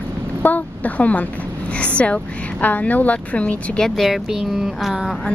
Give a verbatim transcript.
well, the whole month. So uh, no luck for me to get there, being uh,